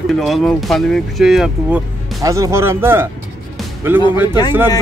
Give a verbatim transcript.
Hozir bu pandemiya kuchayyapti, bu hazil xoramda. Bilib bo'lmaydi, sizlar